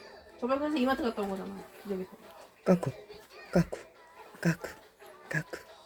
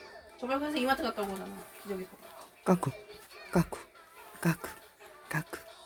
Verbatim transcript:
저번에 그래서 이마트 갔다 오잖아. 여기서. 까꾸, 까꾸, 까꾸, 까꾸.